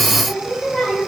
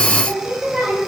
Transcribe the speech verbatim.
(no speech)